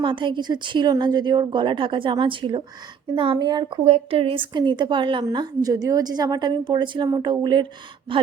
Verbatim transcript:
মাথায় কিছু ছিল না, যদিও ওর গলা ঢাকা জামা ছিল, কিন্তু আমি আর খুব একটা রিস্ক নিতে পারলাম না। যদিও যে জামাটা আমি পরেছিলাম ওটা উলের ভালো